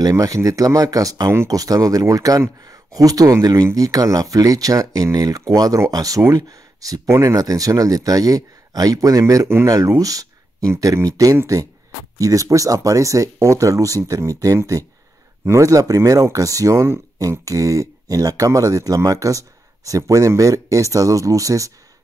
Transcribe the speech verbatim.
La imagen de Tlamacas a un costado del volcán, justo donde lo indica la flecha en el cuadro azul, si ponen atención al detalle, ahí pueden ver una luz intermitente y después aparece otra luz intermitente. No es la primera ocasión en que en la cámara de Tlamacas se pueden ver estas dos luces